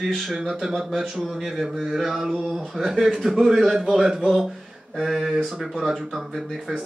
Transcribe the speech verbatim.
Dziś na temat meczu, nie wiem, Realu, który ledwo, ledwo sobie poradził tam w jednej kwestii.